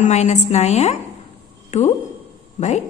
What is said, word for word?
minus nine two by